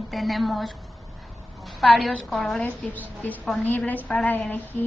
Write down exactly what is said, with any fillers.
Tenemos varios colores disponibles para elegir.